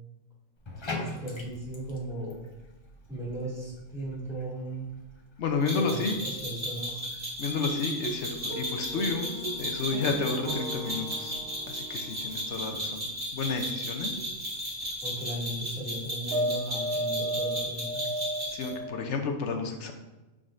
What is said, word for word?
desperdicio como menos tiempo. Bueno, viéndolo así, viéndolo así, es cierto. Y pues tuyo, eso ya te ahorra treinta minutos. Así que sí, tienes toda la razón. Buena decisión, ¿eh? O que la gente estaría aprendiendo a aprender. Sí, aunque por ejemplo para los exámenes.